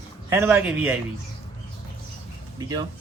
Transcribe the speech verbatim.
Handbag એવી આવી. બીજો